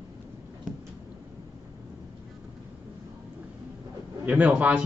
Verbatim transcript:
有没有发现